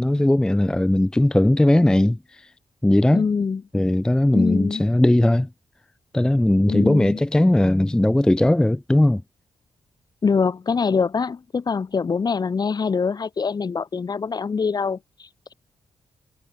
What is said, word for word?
nói với bố mẹ là ờ mình trúng thưởng cái vé này vậy đó, Ừ. thì tới đó Ừ. mình sẽ đi thôi. Tới đó mình thì bố mẹ Ừ. chắc chắn là đâu có từ chối được đúng không? Được, cái này được á, chứ còn kiểu bố mẹ mà nghe hai đứa hai chị em mình bỏ tiền ra bố mẹ không đi đâu.